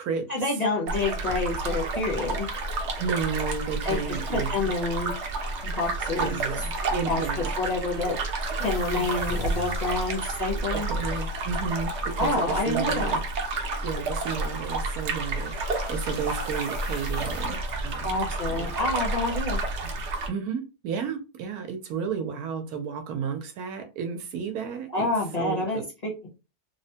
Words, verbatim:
Pricks. They don't dig graves that are period. No, they can't. They just put them in boxes, you know, because whatever that can remain above ground safely. Mm-hmm. Oh, I didn't know that. Yeah, that's not it's so good. It's a basically the Canadian. Gotcha. I have no idea. Mm-hmm. Yeah, yeah. It's really wild to walk amongst that and see that. Oh, It's I bet. so I bet it's creepy.